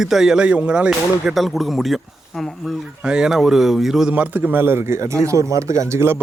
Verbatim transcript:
சீத்தா இலை உங்களால் எவ்வளோ கேட்டாலும் கொடுக்க முடியும். ஆமாம், ஏன்னா ஒரு இருபது மரத்துக்கு மேலே இருக்குது. அட்லீஸ்ட் ஒரு மரத்துக்கு அஞ்சு கிலோ